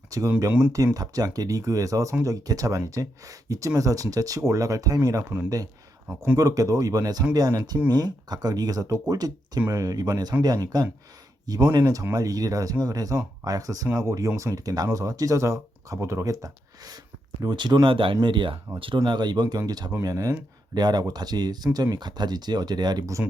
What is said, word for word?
지금 명문팀답지 않게 리그에서 성적이 개차반이지. 이쯤에서 진짜 치고 올라갈 타이밍이라 보는데 어, 공교롭게도 이번에 상대하는 팀이 각각 리그에서 또 꼴찌팀을 이번에 상대하니까 이번에는 정말 이길이라 생각을 해서 아약스 승하고 리옹 승 이렇게 나눠서 찢어져 가보도록 했다. 그리고 지로나 대 알메리아, 어, 지로나가 이번 경기 잡으면은 레알하고 다시 승점이 같아지지. 어제 레알이 무승부